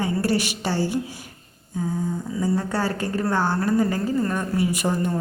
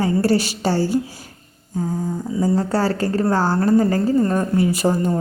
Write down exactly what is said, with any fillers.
ഭയങ്കര ഇഷ്ടമായി. നിങ്ങൾക്ക് ആർക്കെങ്കിലും വാങ്ങണം എന്നുണ്ടെങ്കിൽ നിങ്ങൾ മീഷോയിൽ നിന്ന്